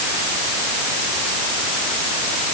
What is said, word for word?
(no speech)